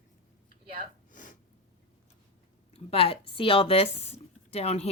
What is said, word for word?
Yep. But see all this down here?